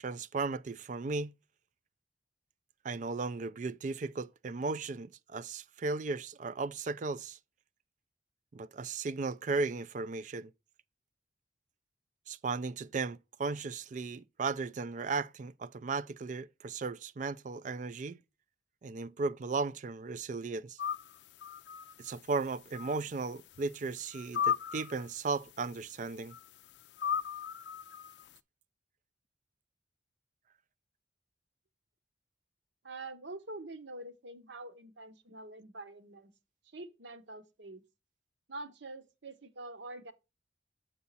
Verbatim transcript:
transformative for me. I no longer view difficult emotions as failures or obstacles, but as signal carrying information, responding to them consciously rather than reacting automatically preserves mental energy and improves long term resilience. It's a form of emotional literacy that deepens self understanding. I've also been noticing how intentional environments shape mental states, not just physical organs.